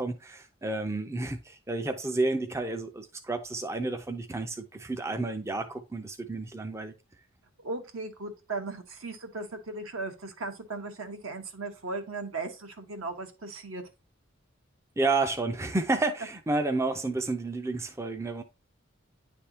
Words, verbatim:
Ähm, ja, ich habe so Serien, die kann also also Scrubs ist so eine davon, die kann ich so gefühlt einmal im Jahr gucken und das wird mir nicht langweilig. Okay, gut, dann siehst du das natürlich schon öfters. Kannst du dann wahrscheinlich einzelne Folgen, dann weißt du schon genau, was passiert. Ja, schon. Man hat immer auch so ein bisschen die Lieblingsfolgen, ne?